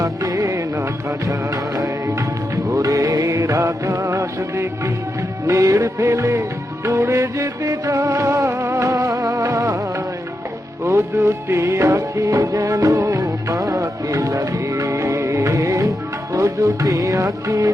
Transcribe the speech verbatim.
থাকে না খাঁচায়, ভোরের আকাশ দেখি নীড় ফেলে উড়ে যেতে চায়। ও দুটি আঁখি যেন পাখি লাগে, ও দুটি আঁখি